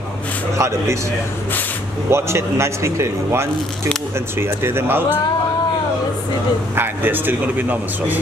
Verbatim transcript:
Harder, please. Watch it nicely, clearly. One, two, and three. I tear them out. Wow, and they're still going to be normal straws.